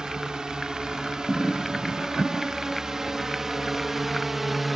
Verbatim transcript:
(no speech)